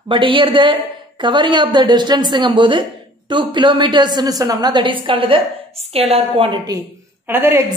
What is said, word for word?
But here the covering of the distance two kilometers, that is called the scalar quantity. Another example.